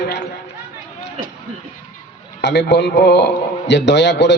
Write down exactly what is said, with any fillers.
আমি বলবো যে দয়া করে